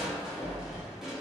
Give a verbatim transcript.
(no speech)